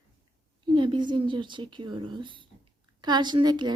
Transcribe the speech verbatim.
Yine bir zincir çekiyoruz. Karşındakileri